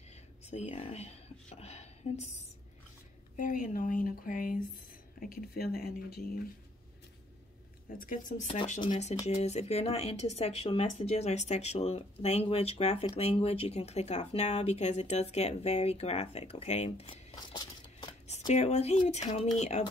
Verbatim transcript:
So yeah, it's very annoying, Aquarius. I can feel the energy. Let's get some sexual messages. If you're not into sexual messages or sexual language, graphic language, you can click off now because it does get very graphic, okay? Spirit, what can you tell me